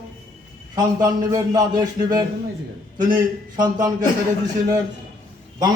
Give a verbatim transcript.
সন্তান নেবেন না দেশ নেবেন, তিনি সন্তানকে ছেড়ে দিয়েছিলেন।